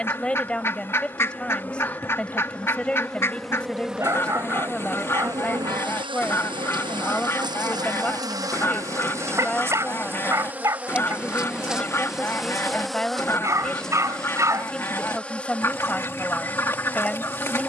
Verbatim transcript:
and laid it down again fifty times, and had considered and reconsidered the understanding of the letter outlined in each word, and all of us who had been walking in the streets, while still wondering, entered the room in such breathless haste and violent agitation as seemed to betoken some new cause of alarm, and, coming